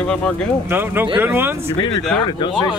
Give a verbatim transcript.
Of them are good. No, no good ones? You're being recorded. Don't say